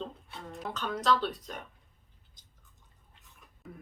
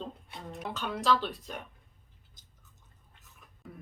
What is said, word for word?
음, 감자도 있어요.